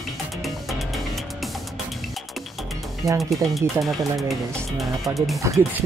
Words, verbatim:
Yan, kitang-kita na talaga guys na pagod na pagod si